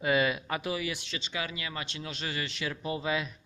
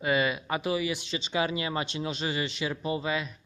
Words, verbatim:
A to jest sieczkarnia, macie noże sierpowe,